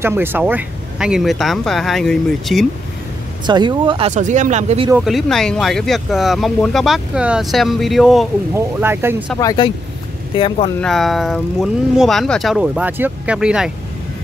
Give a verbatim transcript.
trăm mười sáu này, hai nghìn mười tám và hai nghìn mười chín. Sở hữu à, sở dĩ em làm cái video clip này, ngoài cái việc uh, mong muốn các bác uh, xem video, ủng hộ, like kênh, subscribe kênh, thì em còn uh, muốn mua bán và trao đổi ba chiếc Camry này.